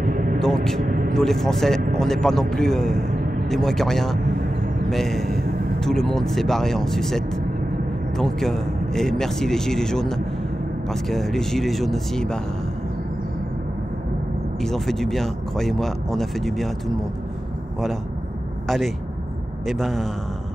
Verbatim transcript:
Donc, nous les Français, on n'est pas non plus euh, des moins que rien, mais tout le monde s'est barré en sucette. Donc, euh, et merci les gilets jaunes, parce que les gilets jaunes aussi, ben, ils ont fait du bien, croyez-moi, on a fait du bien à tout le monde. Voilà. Allez, eh ben...